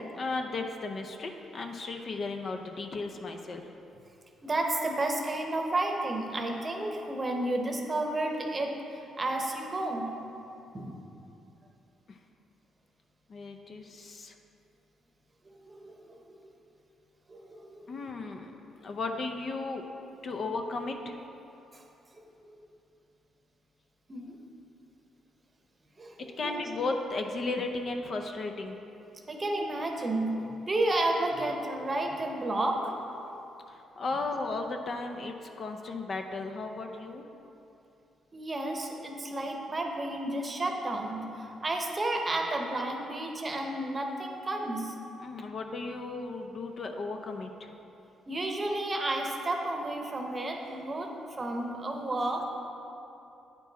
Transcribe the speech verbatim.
Uh, that's the mystery. I'm still figuring out the details myself. That's the best kind of writing, I think, when you discovered it as you go. Where it is. Hmm. What do you to overcome it? It can be both exhilarating and frustrating. I can imagine. Do you ever get to write a block? Oh, all the time it's constant battle. How about you? Yes, it's like my brain just shut down. I stare at a blank page and nothing comes. Mm, what do you do to overcome it? Usually, I step away from it, go from a walk,